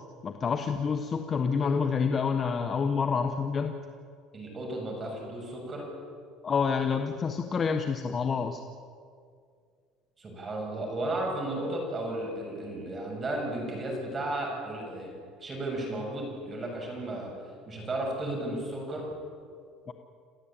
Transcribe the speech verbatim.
ما بتعرفش تدوق السكر، ودي معلومه غريبه قوي، انا اول مره اعرفها بجد. القطط ما بتعرفش تدوق السكر؟ اه يعني لو اديتها سكر هي مش مستطعمها اصلا. سبحان الله. هو انا اعرف ان القطط او ال... ال... ال... عندها البنكرياس بتاعها قل- شبه مش موجود، يقول لك عشان ما مش هتعرف تهضم السكر.